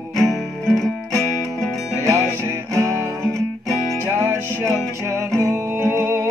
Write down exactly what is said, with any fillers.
(no speech)